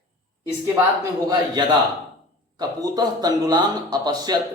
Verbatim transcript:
इसके बाद में होगा यदा कपूतः तंडुलान अपश्यत